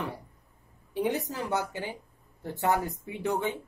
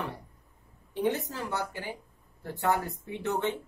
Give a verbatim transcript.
English में हम बात करें तो चाल स्पीड हो गई,